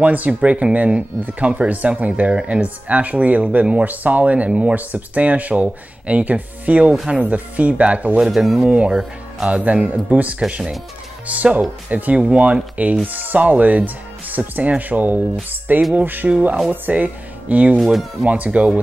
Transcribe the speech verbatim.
Once you break them in, the comfort is definitely there, and it's actually a little bit more solid and more substantial, and you can feel kind of the feedback a little bit more uh, than boost cushioning. So if you want a solid, substantial, stable shoe, I would say, you would want to go with